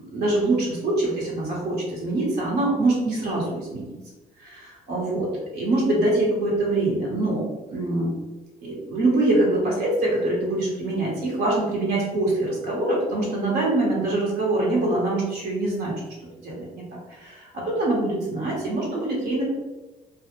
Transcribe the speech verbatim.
Даже в лучших случаях, если она захочет измениться, она может не сразу измениться. А, вот. И, может быть, дать ей какое-то время. Но, м, и любые как бы последствия, которые ты будешь применять, их важно применять после разговора, потому что на данный момент даже разговора не было, она может еще и не знать, что что-то делает не так. А тут она будет знать, и можно будет ей